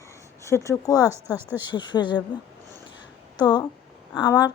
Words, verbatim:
সেটুকু আস্তে আস্তে শেষ হয়ে যাবে। তো আমার